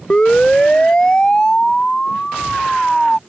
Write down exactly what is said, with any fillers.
(no speech)